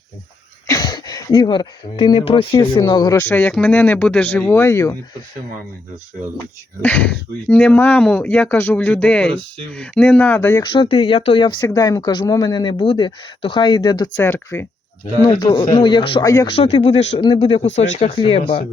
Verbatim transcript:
Ігор, ти, ти не проси, синок, грошей. Як мене не буде живою... Ти не проси мамі грошей, а не маму, я кажу в людей. Не треба, якщо ти, я, то, я завжди йому кажу, мо мене не буде, то хай йде до церкви. Да, ну, то, ну, якщо, а якщо ти будеш, не буде кусочка хліба.